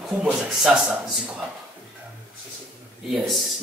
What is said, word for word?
kubwa za kisasa ziko hapa. Yes.